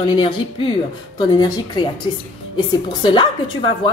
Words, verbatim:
ton énergie pure, ton énergie créatrice. Et c'est pour cela que tu vas voir